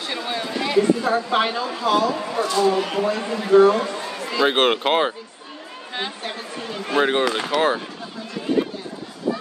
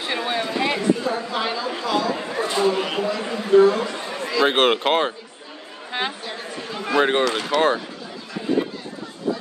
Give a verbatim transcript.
This is our final call for all boys and girls. Ready to go to the car? Huh? I'm ready to go to the car.